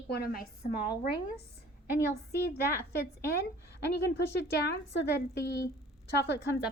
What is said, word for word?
one of my small rings, and you'll see that fits in, and you can push it down so that the chocolate comes up